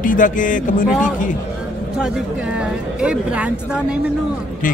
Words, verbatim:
T ਦਾ ਕਿ community ਕੀ ਸਾਡੀ ਇਹ ਬ੍ਰਾਂਚ ਦਾ ਨਹੀਂ ਮੈਨੂੰ